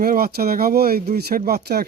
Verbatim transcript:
এর বাচ্চা দেখাবো, এই দুই সেট বাচ্চা